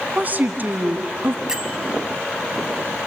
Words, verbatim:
Of course you do. Oh.